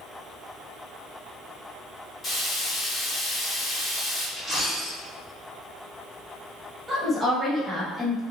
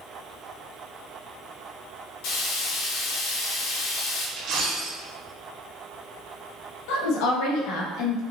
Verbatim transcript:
Button's already up and